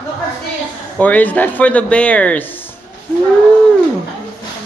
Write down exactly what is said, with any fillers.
Look at this. Or is that for the bears? Woo.